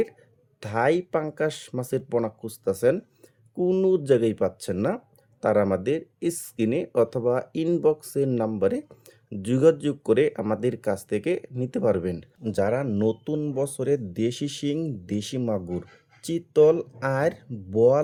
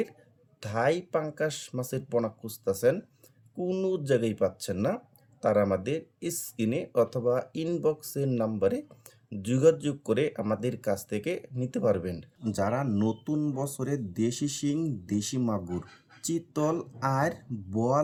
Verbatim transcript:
থাই পাঙ্কাশ মাছের পোনা খুঁজতেছেন, কোনো জায়গায় পাচ্ছেন না, তারা আমাদের স্ক্রিনে অথবা ইনবক্সের নাম্বারে যোগাযোগ করে আমাদের কাছ থেকে নিতে পারবেন। যারা নতুন বছরে দেশি শিং, দেশি মাগুর, চিতল আর বোয়াল